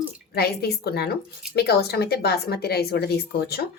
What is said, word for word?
Rice తీసుకున్నాను. మీకు అవసరమైతే బాస్మతి రైస్ కూడా తీసుకోవచ్చు.